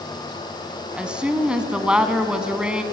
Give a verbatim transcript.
As soon as the ladder was arranged,